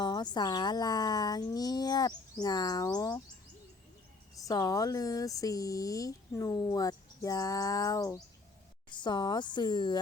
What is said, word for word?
สอศาลาเงียบเหงาสอฤาษีหนวดยาวสอเสือ